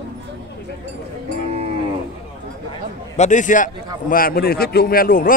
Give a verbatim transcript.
บัดนี้เสียมาบัดนี้คือจูงแม่ลูกเนาะ